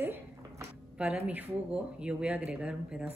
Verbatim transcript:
Para mi jugo yo voy a agregar un pedazo